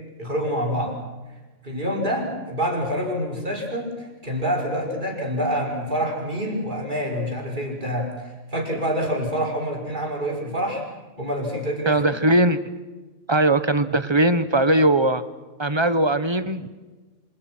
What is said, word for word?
يخرجوا مع بعض. في اليوم ده بعد ما خرجوا من المستشفى كان بقى في الوقت ده كان بقى فرح امين وامان ومش عارف ايه وبتاع. فاكر بقى دخلوا الفرح هما الاثنين عملوا ايه في الفرح؟ هما لابسين كده كانوا داخلين، ايوه كانوا داخلين فقالوا امال وامين